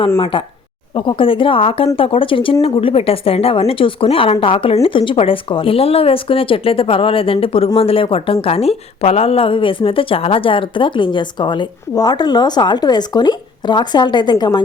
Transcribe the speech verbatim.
అనమాట. ఒక్కొక్క దగ్గర ఆకంతా కూడా చిన్న చిన్న గుడ్లు పెట్టేస్తాయండి. అవన్నీ చూసుకుని అలాంటి ఆకులన్నీ తుంచి పడేసుకోవాలి. ఇళ్లలో వేసుకునే చెట్లు అయితే పర్వాలేదండి, పురుగు మందులే కొట్టం, కానీ పొలాల్లో అవి వేసినైతే చాలా జాగ్రత్తగా క్లీన్ చేసుకోవాలి. వాటర్లో సాల్ట్ వేసుకొని, రాక్ సాల్ట్ అయితే ఇంకా మంచి